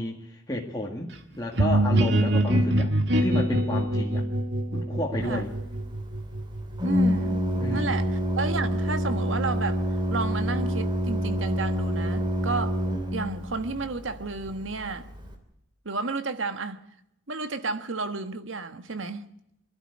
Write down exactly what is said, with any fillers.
เหตุผลแล้วก็อารมณ์แล้วก็ความรู้สึกอะที่มันเป็นความจริงอะควบไปด้วยอืมนั่นแหละแล้วอย่างถ้าสมมติว่าเราแบบลองมานั่งคิดจริงๆจังๆดูนะก็อย่างคนที่ไม่รู้จักลืมเนี่ยหรือว่าไม่รู้จักจำอะไม่รู้จักจำคือเราลืมทุกอย่างใช่ไหม